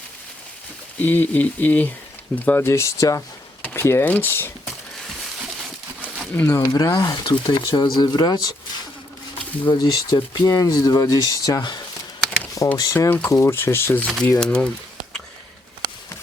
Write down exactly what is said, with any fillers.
i, i, i dwadzieścia pięć. Dobra, tutaj trzeba zebrać. dwadzieścia pięć, dwadzieścia osiem. Kurczę, jeszcze zbiłem. No,